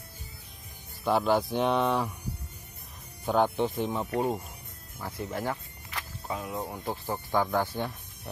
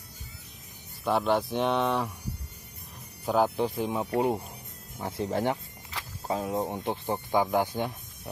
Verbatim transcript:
Stardustnya seratus lima puluh, masih banyak kalau untuk stok Stardustnya.